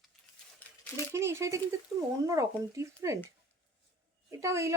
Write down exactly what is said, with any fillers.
দেখে নি এই শাড়িটা কিন্তু একটু অন্যরকম ডিফারেন্ট। এটাও এই